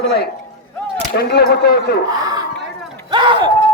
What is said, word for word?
ఇంట్లో కూర్చోవచ్చు.